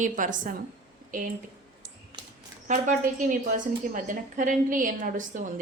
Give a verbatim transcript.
మీ person ఏంటి? Third పార్టీకి మీ పర్సన్కి మధ్యన కరెంట్లీ ఏం నడుస్తూ ఉంది?